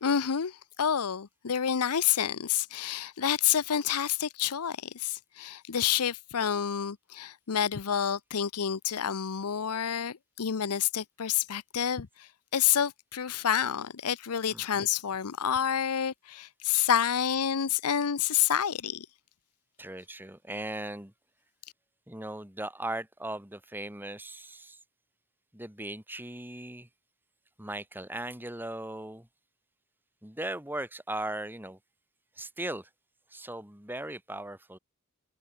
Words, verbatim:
Mm-hmm. Oh, the Renaissance. That's a fantastic choice. The shift from medieval thinking to a more humanistic perspective is so profound. It really Mhm. transformed art, science, and society. True, true. And you know, the art of the famous Da Vinci, Michelangelo, their works are, you know, still so very powerful.